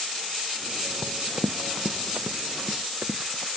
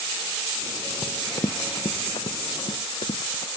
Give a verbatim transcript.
(no speech)